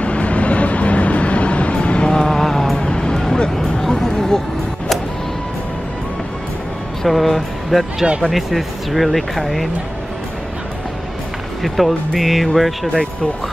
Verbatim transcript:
Wow. So that Japanese is really kind. He told me where should I took